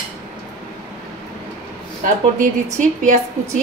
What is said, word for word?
তারপর দিয়ে দিচ্ছি পেঁয়াজ কুচি।